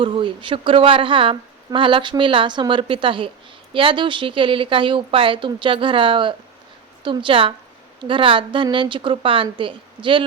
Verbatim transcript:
होईल. शुक्रवार हा महालक्ष्मीला समर्पित आहे. या दिवशी केलेले काही उपाय तुमच्या घरा तुमच्या घरात धन्यांची कृपा आणते. जे